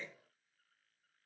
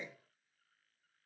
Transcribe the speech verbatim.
(no speech)